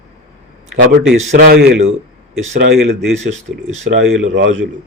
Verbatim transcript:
కాబట్టి ఇశ్రాయేలు ఇశ్రాయేలు దేశస్థులు, ఇశ్రాయేలు రాజులు